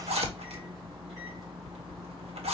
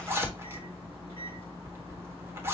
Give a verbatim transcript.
(no speech)